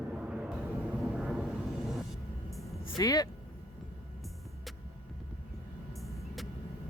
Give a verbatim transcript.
See it?